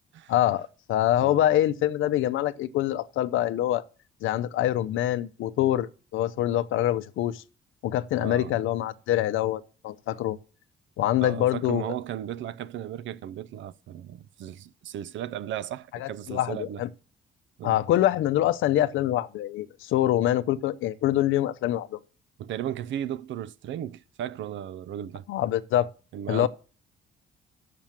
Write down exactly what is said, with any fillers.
اه فهو بقى ايه الفيلم ده بيجمع لك ايه كل الابطال بقى اللي هو زي عندك ايرون مان وثور اللي هو ثور اللي هو بتاع راجل وشاكوش، وكابتن امريكا اه اللي هو مع الدرع دوت لو انت فاكره. وعندك اه فاكر، ما برضو هو كان بيطلع كابتن امريكا، كان بيطلع في في سلسلات قبلها، صح؟ حاجات كذا سلسله لوحده، قبلها. فاهم؟ اه اه كل واحد من دول اصلا ليه افلام لوحده، يعني ثور ومان وكل يعني كل دول ليهم افلام لوحدهم. وتقريبا كان في دكتور سترينج، فاكره انا الراجل ده اه بالظبط. كان اللي معاه. هو